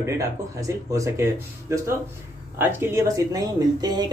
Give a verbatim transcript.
Update आपको हासिल हो सके। दोस्तों आज के लिए बस इतना ही, मिलते हैं